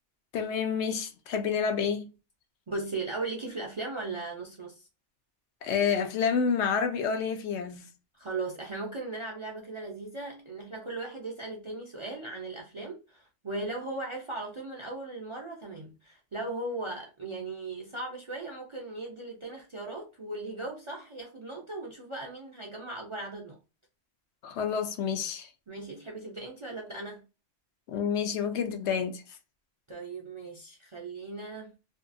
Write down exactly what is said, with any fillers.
تمام ماشي، تحبي نلعب ايه؟ بصي الاول ليكي في الافلام ولا نص نص؟ آه، افلام عربي اه ليا فيها بس. خلاص احنا ممكن نلعب لعبه كده لذيذه، ان احنا كل واحد يسال التاني سؤال عن الافلام، ولو هو عرف على طول من اول مره تمام. لو هو يعني صعب شويه ممكن يدي للتاني اختيارات، واللي يجاوب صح ياخد نقطه، ونشوف بقى مين هيجمع اكبر عدد نقط. خلاص ماشي. ماشي، تحبي تبداي انتي ولا ابدا انا؟ ماشي، ممكن تبدأي انت. طيب ماشي، خلينا